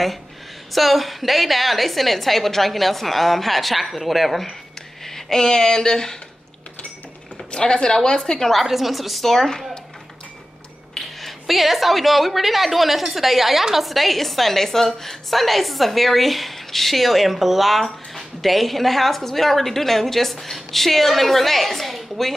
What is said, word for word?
So they down, they sitting at the table drinking up some um, hot chocolate or whatever. And like I said, I was cooking. Robert just went to the store. But yeah, that's all we doing. We really not doing nothing today, y'all. Y'all know today is Sunday. So Sundays is a very chill and blah day in the house because we don't really do nothing. We just chill and relax. We